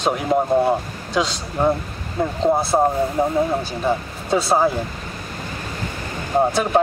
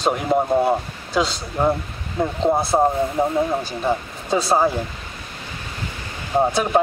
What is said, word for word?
手去摸一摸哈，这是有那个刮痧的那那那种形态，这是砂岩啊，这个白。